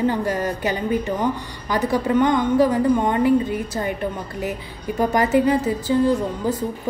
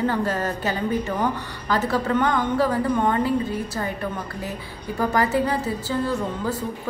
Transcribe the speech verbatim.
நாங்கள் கிளம்பிட்டோம். அதுக்கப்புறமா அங்கே வந்து மார்னிங் ரீச் ஆகிட்டோம் மக்களே. இப்போ பார்த்தீங்கன்னா திருச்செந்தூர் ரொம்ப சூப்பர்